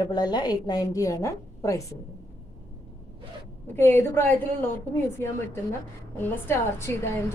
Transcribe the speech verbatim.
അല്ല eight ninety ആണ് price. നമുക്ക് ഏത് പ്രായത്തിലുള്ളവർക്കും യൂസ് ചെയ്യാൻ പറ്റുന്ന നല്ല സ്റ്റാർച്ച് ചെയ്ത